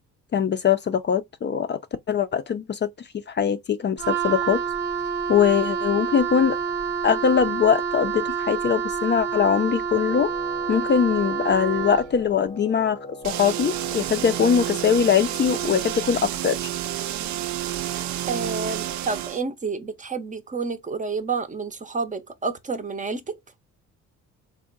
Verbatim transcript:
كان بسبب صداقات، واكتر وقت اتبسطت فيه في حياتي كان بسبب صداقات. وممكن يكون اغلب وقت قضيته في حياتي لو بصينا على عمري كله، ممكن يبقى الوقت اللي بقضيه مع صحابي يكاد يكون متساوي لعيلتي ويكاد يكون اكتر. آه، طب انتي بتحبي كونك قريبة من صحابك اكتر من عيلتك؟